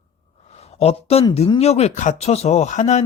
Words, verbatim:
어떤 능력을 갖춰서 하나님